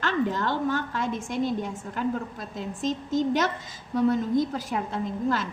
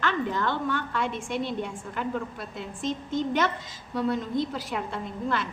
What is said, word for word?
andal, maka desain yang dihasilkan berpotensi tidak memenuhi persyaratan lingkungan.